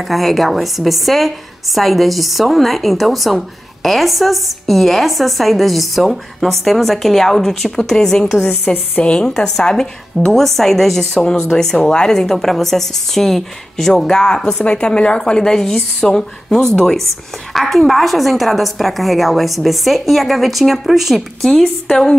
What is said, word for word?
carregar U S B C, saídas de som, né? Então são essas e essas saídas de som. Nós temos aquele áudio tipo trezentos e sessenta, sabe? Duas saídas de som nos dois celulares, então para você assistir, jogar, você vai ter a melhor qualidade de som nos dois. Aqui embaixo as entradas para carregar U S B C e a gavetinha para o chip, que estão